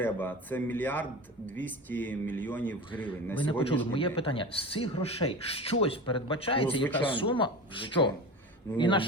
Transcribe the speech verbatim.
треба. Це мільярд двісті мільйонів гривень. На Ви не почули моє питання. З цих грошей щось передбачається, ну, яка сума? Звичайно. Що? Ну, і на